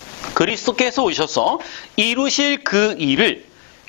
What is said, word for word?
그리스도께서 오셔서 이루실 그 일을